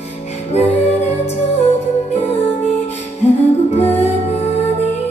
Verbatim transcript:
나라도 분명히 하고파.